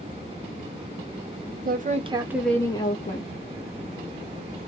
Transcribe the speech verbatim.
Never a captivating eloquent.